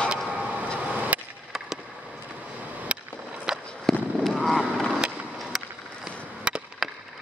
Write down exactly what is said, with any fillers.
(no speech)